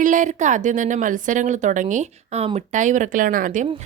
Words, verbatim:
പിള്ളേർക്ക് ആദ്യം തന്നെ മത്സരങ്ങൾ തുടങ്ങി. മിഠായി പെറുക്കലാണ് ആദ്യം.